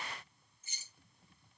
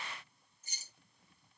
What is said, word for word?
(no speech)